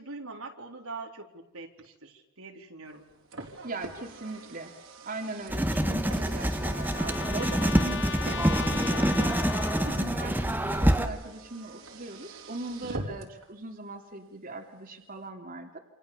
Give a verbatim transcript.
duymamak onu daha çok mutlu etmiştir diye düşünüyorum. Ya kesinlikle. Aynen öyle. Arkadaşımla oturuyoruz. Onun da çok uzun zaman sevdiği bir arkadaşı falan vardı.